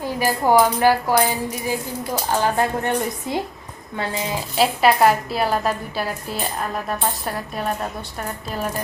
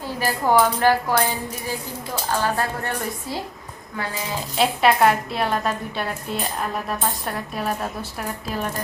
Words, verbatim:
এই দেখো আমরা কয়েন দিয়ে কিন্তু আলাদা করে লইছি, মানে এক টাকারটি আলাদা, দুই টাকারটি আলাদা, পাঁচ টাকারটি আলাদা, দশ টাকারটি আলাদা।